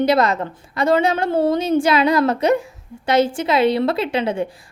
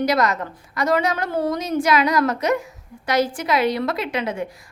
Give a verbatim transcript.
ൻ്റെ ഭാഗം. അതുകൊണ്ട് നമ്മൾ മൂന്ന് ഇഞ്ചാണ് നമുക്ക് തയ്ച്ച് കഴിയുമ്പോൾ കിട്ടേണ്ടത്.